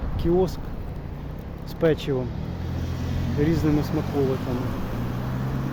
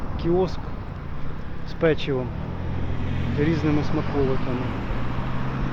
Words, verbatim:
кіоск з печивом, різними смаколиками.